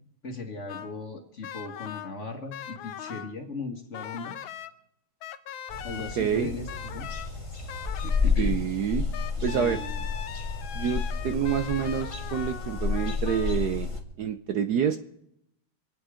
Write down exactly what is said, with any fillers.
Pues sería algo tipo con una barra y pizzería, como mezclar ambas. Algo así Ok, pueden escoger. sí. Pues a ver, yo tengo más o menos, ponle que un promedio entre, entre diez